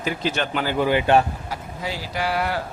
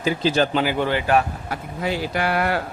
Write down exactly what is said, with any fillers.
কি জাত মানে গরু এটা? আতিক ভাই এটা